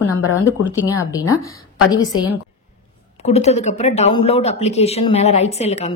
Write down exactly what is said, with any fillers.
நம்பரை வந்து கொடுத்தீங்க அப்படின்னா பதிவு செய்யணும். கொடுத்ததுக்கு அப்புறம் டவுன்லோட் அப்ளிகேஷன் மேல ரைட் சைடுல